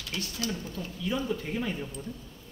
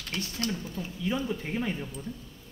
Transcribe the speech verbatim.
에이씨 템은 보통 이런 거 되게 많이 들어가거든?